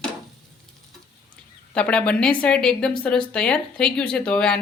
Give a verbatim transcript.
તો આપણા બંને સાઈડ એકદમ સરસ તૈયાર થઈ ગયું છે. તો હવે